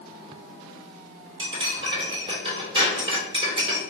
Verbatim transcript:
(no speech)